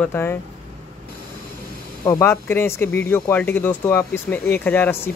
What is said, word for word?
बताएं। और बात करें इसके वीडियो क्वालिटी की दोस्तों, आप इसमें एक हज़ार अस्सी